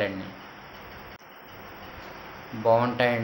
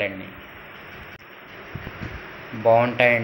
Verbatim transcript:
bond